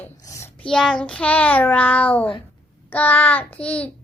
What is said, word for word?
เพียงแค่เรากล้าที่